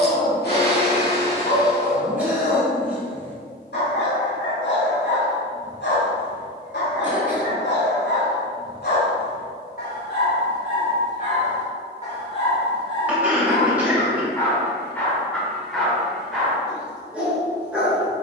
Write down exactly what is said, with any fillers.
(no speech)